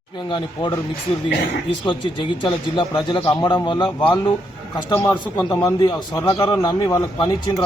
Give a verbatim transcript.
కానీ powder mixie తీసుకొచ్చి జగిత్యాల జిల్లా ప్రజలకు అమ్మడం వల్ల వాళ్ళు కస్టమర్స్ కొంతమంది స్వర్ణకారం నమ్మి వాళ్ళకి పని ఇచ్చిన